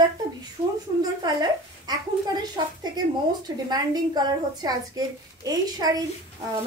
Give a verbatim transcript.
একটা ভীষণ সুন্দর কালার, এখনকার সব থেকে মোস্ট ডিমান্ডিং কালার হচ্ছে আজকের এই শাড়ির